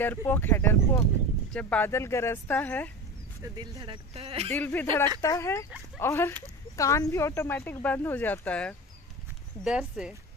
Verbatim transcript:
डरपोक है डरपोक। जब बादल गरजता है तो दिल धड़कता है, दिल भी धड़कता है और कान भी ऑटोमेटिक बंद हो जाता है डर से।